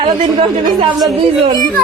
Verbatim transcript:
সারাদিন কষ্ট করছি আমরা দুইজন।